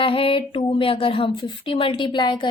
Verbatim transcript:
है टू में अगर हम फिफ्टी मल्टीप्लाई करें